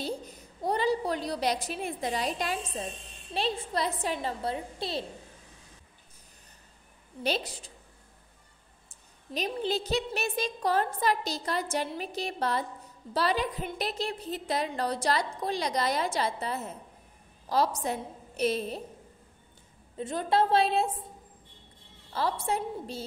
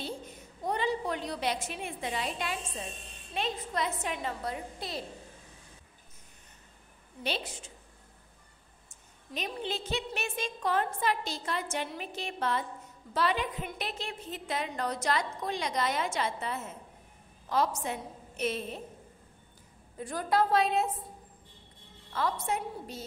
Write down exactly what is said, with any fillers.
Oral polio vaccine is the right answer. Next question number ten. Next, निम्नलिखित में से कौन सा टीका जन्म के बाद बारह घंटे के भीतर नवजात को लगाया जाता है? Option A rotavirus, option B